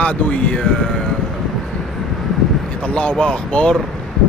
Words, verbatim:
قعدوا يطلعوا بقى اخبار